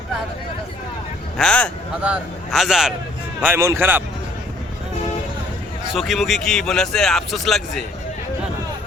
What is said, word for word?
হ্যাঁ হাজার। ভাই মন খারাপ, চোখি মুখি কি মনে আছে, আফসোস লাগছে?